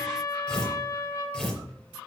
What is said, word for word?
(no speech)